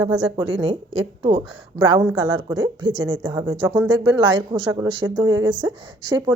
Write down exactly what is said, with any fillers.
ভাজা করে নিয়ে একটু ব্রাউন কালার করে ভেজে নিতে হবে। যখন দেখবেন লাউয়ের খোসাগুলো সেদ্ধ হয়ে গেছে সেই